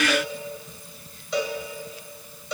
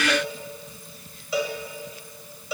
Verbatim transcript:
(no speech)